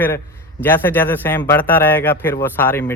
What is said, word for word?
फिर जैसे जैसे सेम बढ़ता रहेगा फिर वो सारी